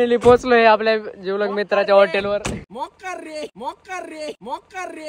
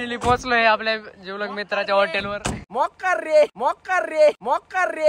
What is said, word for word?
पोहोचलोय आपल्या जीवलग मित्राच्या हॉटेलवर. मोक्कार रे मोक्कार रे मोक्कार रे.